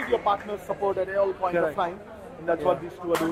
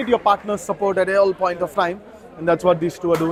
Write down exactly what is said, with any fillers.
Your partner's support at all point yeah. of time, and that's what these two are doing.